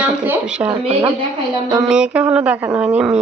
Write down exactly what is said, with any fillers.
একটু শেয়ার করলাম। তো মেয়েকে হলো দেখানো হয়নি।